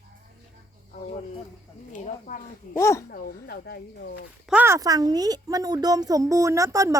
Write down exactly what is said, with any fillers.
นี่เราฟังสิเราเราได้เราพ่อฝั่งนี้มันอุดมสมบูรณ์เนาะต้นบ